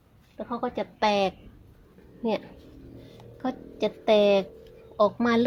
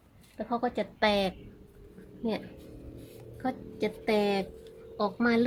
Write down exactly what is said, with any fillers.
แล้วเขาก็จะแตกเนี่ยเขาจะแตกออกมา